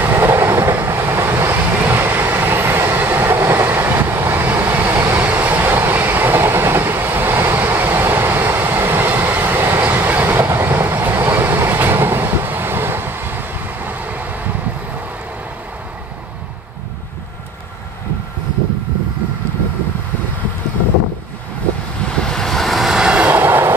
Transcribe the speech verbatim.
(no speech)